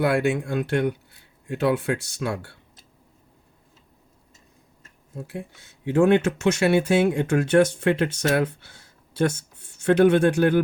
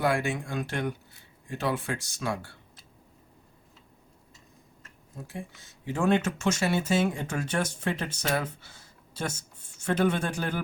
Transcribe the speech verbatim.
sliding until it all fits snug. Okay, you don't need to push anything, it will just fit itself. Just fiddle with it a little